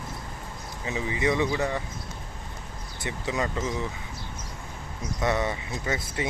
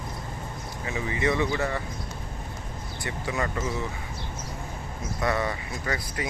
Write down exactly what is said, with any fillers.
నేను వీడియోలో కూడా చెప్తున్నట్టు ఇంత ఇంట్రెస్టింగ్